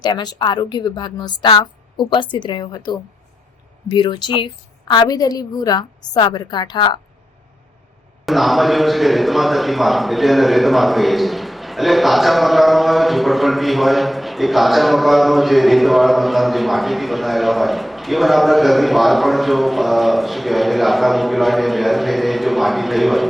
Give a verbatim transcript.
તેમજ આરોગ્ય વિભાગનો સ્ટાફ ઉપસ્થિત રહ્યો હતો. બ્યુરો ચીફ આબિદ અલી ભૂરા, સાબરકાંઠા. એટલે કાચા મકાનો હોય, ઝૂંપડપટ્ટી હોય, એ કાચા મકાનો જે રેતવાળા મકાન જે માટીથી બનાવેલા હોય, ઇવન આપણા ઘરની બહાર પણ જો શું કહેવાય લાકડા મૂકેલા હોય, વેર થઈને જો માટી થઈ હોય